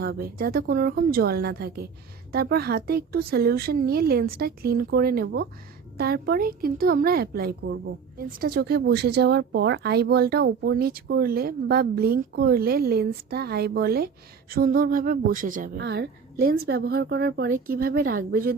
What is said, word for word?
হবে যাতে কোনো রকম জল না থাকে। তারপর হাতে একটু সলিউশন নিয়ে লেন্সটা ক্লিন করে নেব, তারপরে কিন্তু আমরা অ্যাপ্লাই করব। লেন্সটা চোখে বসে যাওয়ার পর আইবলটা উপর নিচ করলে বা ব্লিঙ্ক করলে লেন্সটা আইবলে সুন্দরভাবে বসে যাবে। আর লেন্স ব্যবহার করার পরে কিভাবে রাখবে, যদি